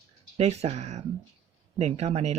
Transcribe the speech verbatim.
เลขสามเด่นเข้ามาใน